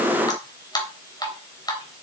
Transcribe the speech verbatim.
(no speech)